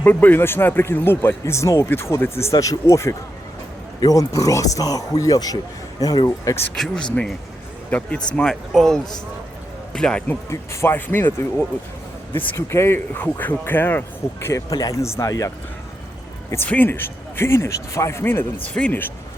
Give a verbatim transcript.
Б-б, і починає, прикинь, лупать. І знову підходить цей старший офік. І він просто охуєвший. Я говорю, excuse me, that it's my old... Блядь, ну, five minutes. This who care, who, who care, who care, блядь, не знаю як. It's finished, finished, five minutes, it's finished.